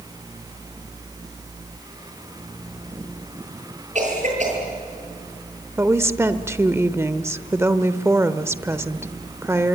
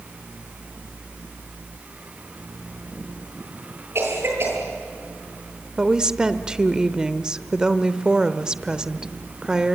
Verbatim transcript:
But we spent two evenings with only four of us present prior